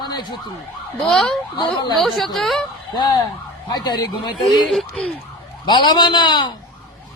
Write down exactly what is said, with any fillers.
বউ শত ঘুমাইতে বালা বানা